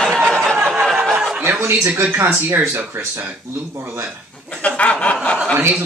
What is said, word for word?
You know who needs a good concierge, though, Chris? Uh, Lou Borletta. When he's